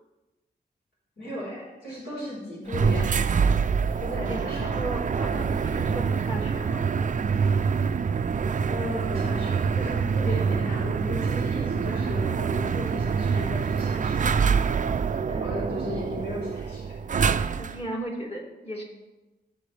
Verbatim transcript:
没有哎，就是都是几对呀，都在这个上。说说不下去。说不下去，就是特别变态。我其实一直就是我就是想去一个去想去，好像就是也没有想去。竟然会觉得也是。